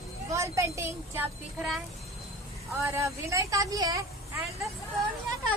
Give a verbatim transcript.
wall painting क्या दिख रहा है, और विनय का भी है एंड सोनिया का